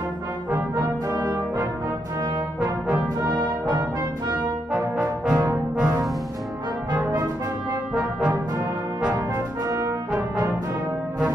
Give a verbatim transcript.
(no speech)